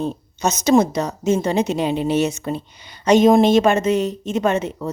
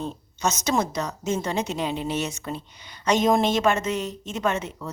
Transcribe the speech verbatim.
First ముద్ద దీంతోనే తినేయండి నెయ్యి వేసుకుని. అయ్యో నెయ్యి పడదు ఇది పడదు